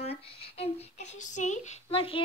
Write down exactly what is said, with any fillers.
And if you see, look here.